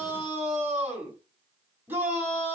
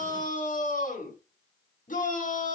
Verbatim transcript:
Gol! Gol!